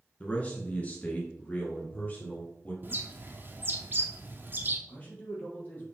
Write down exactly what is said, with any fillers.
The rest of the estate, real and personal, would... I should do a double day's